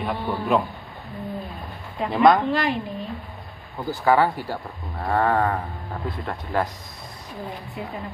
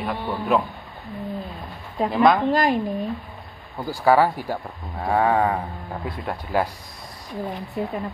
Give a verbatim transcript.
lihat gondrong. Nih, memang bunga ini. Untuk sekarang tidak berbunga, hmm. tapi sudah jelas. Bulansi karena